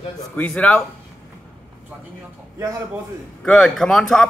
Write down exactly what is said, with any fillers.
Squeeze it out. Good. Come on top.